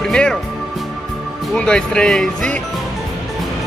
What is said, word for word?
Primeiro, um, dois, três e...